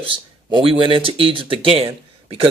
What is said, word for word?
when we went into Egypt again, because